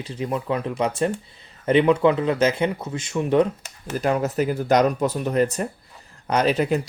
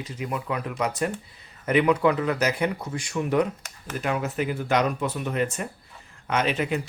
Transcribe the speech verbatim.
একটি remote control পাচ্ছেন। Remote কন্ট্রোলটা দেখেন খুবই সুন্দর, যেটা আমার কাছ থেকে কিন্তু দারুণ পছন্দ হয়েছে। আর এটা কিন্তু